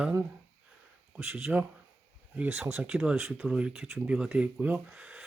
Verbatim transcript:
곳이죠. 이게 항상 기도할 수 있도록 이렇게 준비가 되어 있고요.